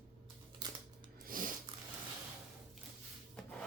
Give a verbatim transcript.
(no speech)